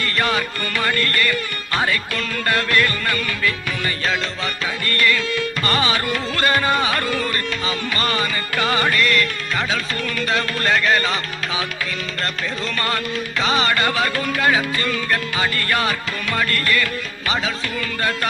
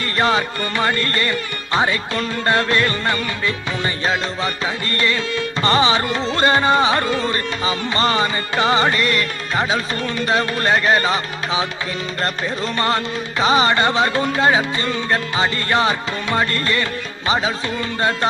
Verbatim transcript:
யார்க்கும் அடியேன் அரை கொண்டவேல் நம்பி துணையடுவார் கடியேன் ஆரூரனாரூர் அம்மானு காடே கடல் சூழ்ந்த உலகலாம் காக்கின்ற பெருமான் காடவர் கொங்கழத்திங்கள் அடியார்க்கும் அடியேன் மடல் சூழ்ந்த